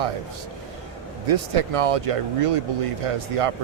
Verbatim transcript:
lives. This technology, I really believe, has the opportunity